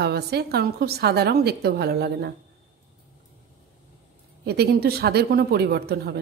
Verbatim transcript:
ভাব আছে, কারণ খুব সাদা রং দেখতেও ভালো লাগে না। এতে কিন্তু স্বাদের কোনো পরিবর্তন হবে না।